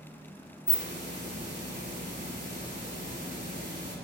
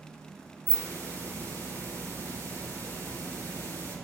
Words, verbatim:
(no speech)